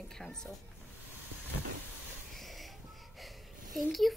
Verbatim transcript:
Council. Thank you